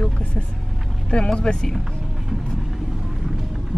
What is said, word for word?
¿Qué es eso? Tenemos vecinos.